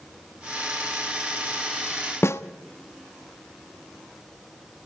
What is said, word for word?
(no speech)